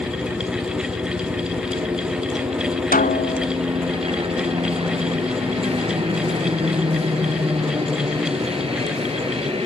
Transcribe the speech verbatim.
(no speech)